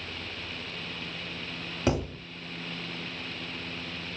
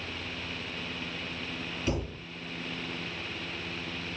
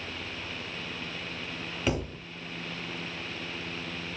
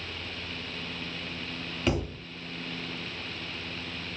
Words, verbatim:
(no speech)